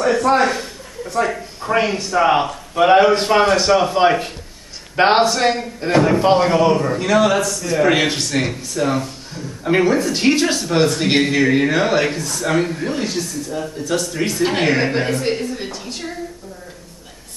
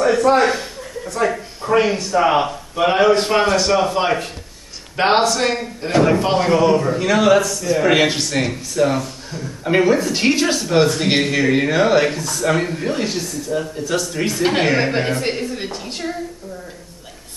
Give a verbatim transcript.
It's like, it's like crane style, but I always find myself like bouncing and then like falling over. You know, that's, that's yeah. pretty interesting. So, I mean, when's the teacher supposed to get here, you know? Like, it's, I mean, really, it's just, it's, uh, it's us three sitting here. But is it, is it a teacher? Or